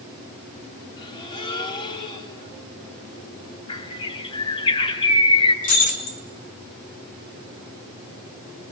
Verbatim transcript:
(no speech)